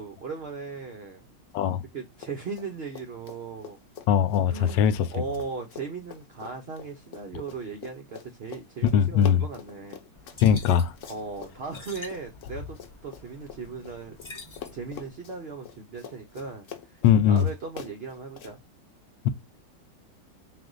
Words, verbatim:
오랜만에 어, 이렇게 재미있는 얘기로 어, 어, 자, 재밌었어, 이거. 어 재밌는 가상의 시나리오로 얘기하니까 진짜 재, 재밌는 음, 시간 음. 금방 갔네. 그니까, 어 다음에 내가 또, 또 재밌는 질문을 재밌는 시나리오 한번 준비할 테니까 음, 음. 다음에 또 한번 얘기를 한번 해보자.